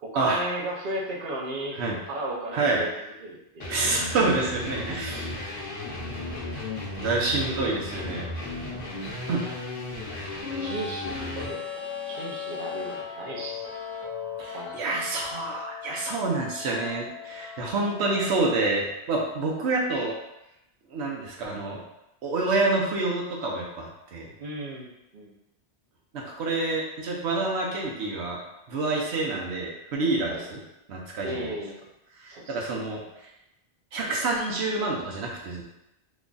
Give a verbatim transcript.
お金が増えていくのに、はい、払うお金が増えていく。そうですよね。だいぶしんどいですよね。経費あるようないし。いや、そう、いや、そうなんですよね。いや、本当にそうで、まあ、僕やと、なんですか、あの、親の扶養とかもやっぱあって、うん、なんかこれ、一応バナナケンティーは歩合制なんで、フリーランスな使いじゃないですか。だからその、ひゃくさんじゅうまんとかじゃなくて、